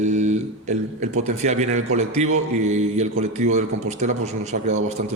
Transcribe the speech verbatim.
El, el, el potencial viene en el colectivo y, y el colectivo del Compostela pues nos ha creado bastante